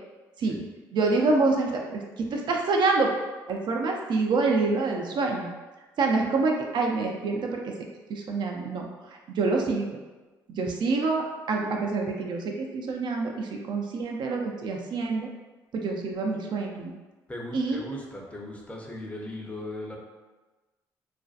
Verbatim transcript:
Sí, yo digo en voz alta, "Pero es que tú estás soñando". De forma sigo el hilo del sueño. O sea, no es como que, ay, me despierto porque sé que estoy soñando. No, yo lo sigo. Yo sigo, a, a pesar de que yo sé que estoy soñando y soy consciente de lo que estoy haciendo, pues yo sigo en mi sueño. ¿Te, gus- te Y gusta? ¿Te gusta seguir el hilo de la...